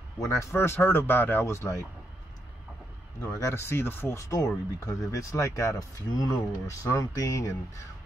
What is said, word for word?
when I first heard about it, I was like, you know, I gotta see the full story, because if it's like at a funeral or something and